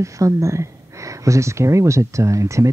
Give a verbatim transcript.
Fun though. Was it scary? Was it uh, intimidating?